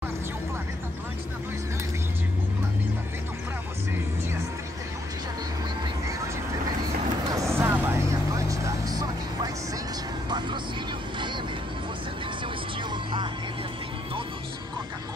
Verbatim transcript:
Partiu Planeta Atlântida dois mil e vinte. O planeta feito pra você. Dias trinta e um de janeiro e primeiro de fevereiro. Na sala em Atlântida. Só quem vai sente. Patrocínio Renner. Você tem seu estilo. A Renner tem todos. Coca-Cola.